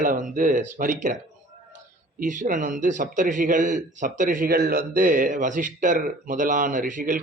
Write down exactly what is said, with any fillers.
வந்து ஸ்மரிக்கிறார். ஈஸ்வரன் வந்து சப்தரிஷிகள் சப்தரிஷிகள் வந்து வசிஷ்டர் முதலான ரிஷிகள்